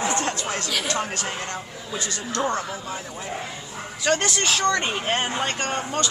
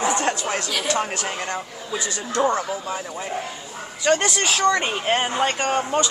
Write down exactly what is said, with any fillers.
That's why his little tongue is hanging out, which is adorable, by the way. So this is Shorty, and like uh, most